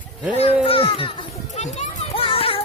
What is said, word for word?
Hey.